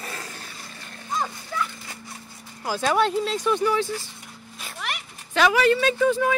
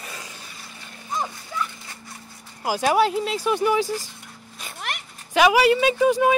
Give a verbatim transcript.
Oh, is that why he makes those noises? What? Is that why you make those noises?